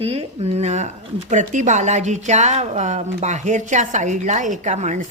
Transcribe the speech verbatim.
ती प्रति बालाजीच्या बाहेरच्या साईडला एका माणसाला